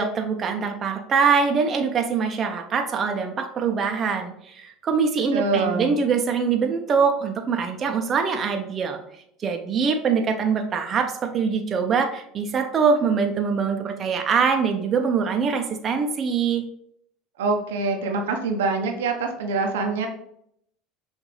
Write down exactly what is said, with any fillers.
terbuka antar partai, dan edukasi masyarakat soal dampak perubahan. Komisi independen Betul. juga sering dibentuk untuk merancang usulan yang adil. Jadi, pendekatan bertahap seperti uji coba bisa tuh membantu membangun kepercayaan dan juga mengurangi resistensi. Oke, terima kasih banyak ya atas penjelasannya.